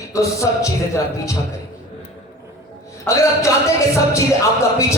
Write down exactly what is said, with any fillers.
तो सब चीजें तेरा पीछा करेगी। अगर आप चाहते हैं कि सब चीजें आपका पीछा